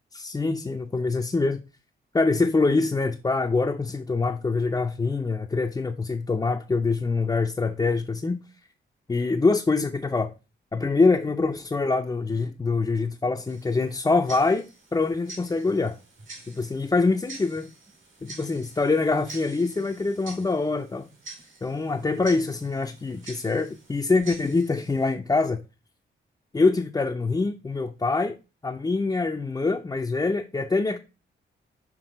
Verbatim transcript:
Sim, sim, no começo é assim mesmo. Cara, e você falou isso, né? Tipo, ah, agora eu consigo tomar porque eu vejo a garrafinha, a creatina eu consigo tomar porque eu deixo num lugar estratégico, assim. E duas coisas que eu queria falar. A primeira é que meu professor lá do, jiu- do jiu-jitsu fala assim, que a gente só vai para onde a gente consegue olhar. Tipo assim, e faz muito sentido, né? E, tipo assim, você tá olhando a garrafinha ali, você vai querer tomar toda hora e tal. Então, até para isso, assim, eu acho que, que serve. E você acredita que lá em casa, eu tive pedra no rim, o meu pai, a minha irmã mais velha e até minha